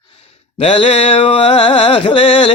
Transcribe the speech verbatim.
Lele